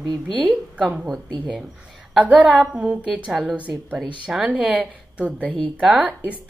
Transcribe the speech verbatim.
भी, भी कम होती है। अगर आप मुंह के छालों से परेशान हैं तो दही का इस्तेमाल